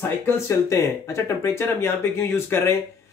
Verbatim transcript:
Cycles चलते हैं। अच्छा टेम्परेचर हम यहाँ पे क्यों यूज कर रहे हैं,